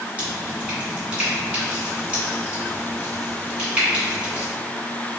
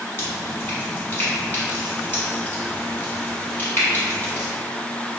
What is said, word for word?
(no speech)